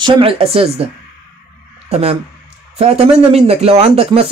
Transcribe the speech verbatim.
شمع الاساس ده. تمام. فاتمنى منك لو عندك مثلا